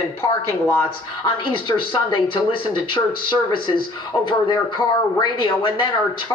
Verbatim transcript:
in parking lots on Easter Sunday to listen to church services over their car radio and then are